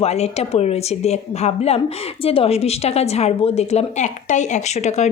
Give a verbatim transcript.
ওয়ালেটটা পড়ে রয়েছে। দেখ ভাবলাম যে দশ বিশ টাকা ঝাড়বো, দেখলাম একটাই একশো টাকার